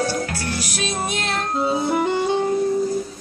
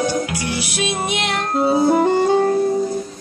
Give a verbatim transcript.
几十年。